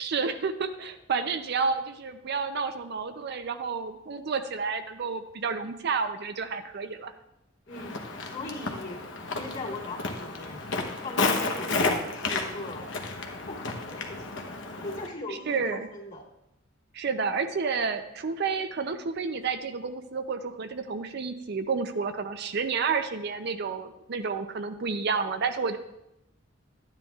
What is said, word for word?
是，反正只要就是不要闹什么矛盾，然后工作起来能够比较融洽，我觉得就还可以了。嗯，所以现在我打算放在一个不可能的事情，你就是有纠纷的。是的，而且除非可能，除非你在这个公司或者说和这个同事一起共处了可能十年、二十年那种那种可能不一样了，但是我就